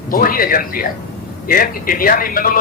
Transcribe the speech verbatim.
दो ही एजेंसी है, एक इंडियन इम्यूनोलॉजी